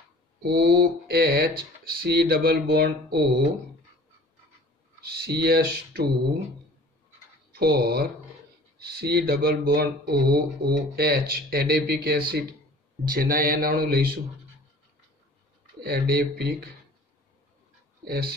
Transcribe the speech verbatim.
OH, C double bond O, C H two, four, C double bond O, OH, adipic acid, જેના એનાણુ લઈશું, adipic acid.